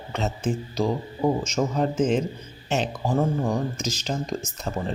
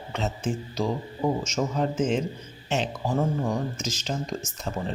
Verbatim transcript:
ভ্রাতৃত্ব ও সৌহার্দ্যের এক অনন্য দৃষ্টান্ত স্থাপনের